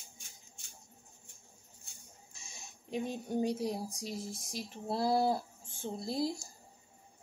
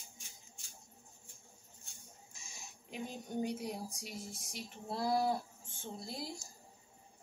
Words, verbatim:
Et me mettez un petit citron sous lui.